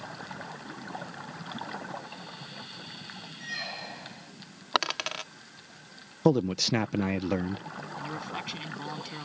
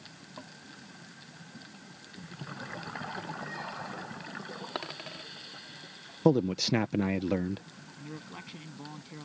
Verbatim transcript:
Told him what Snap and I had learned.